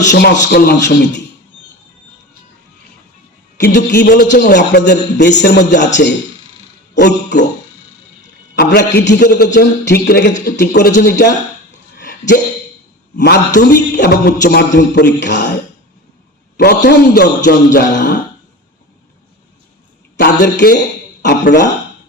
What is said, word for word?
সমাজ কল্যাণ সমিতি। কিন্তু কি বলেছেন, ওই আপনাদের বেসের মধ্যে আছে ঐক্য। আপনারা কি ঠিক রেখেছেন? ঠিক রেখে ঠিক করেছেন এটা যে মাধ্যমিক এবং উচ্চ মাধ্যমিক পরীক্ষায় প্রথম দশজন যারা, তাদেরকে আপনারা